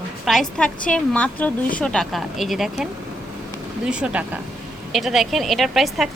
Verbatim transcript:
Price থাকছে মাত্র দুইশো টাকা। এই যে দেখেন দুইশো টাকা। এটা দেখেন এটার প্রাইস থাকছে